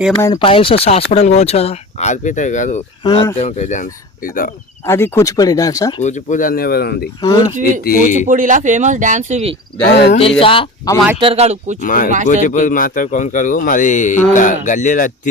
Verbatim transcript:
ఏమైంది? పైల్స్ వస్తే హాస్పిటల్ పోవచ్చు కదా. ఆర్పితాయి కాదు, డాన్స్ అది కూచిపూడి డాన్స్. కూచిపూడి అనే ఉంది, కూచిపూడిలా ఫేమస్ డాన్స్ ఇవి తెలుసా? ఆ మాస్టర్ కాడు కూచిపూడి మాస్టర్ కొనుకాడు. మరి గల్లీలో